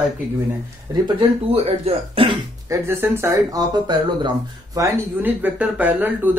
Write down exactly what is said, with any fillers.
Type के given है। Represent two adjacent side of a parallelogram, find unit vector parallel to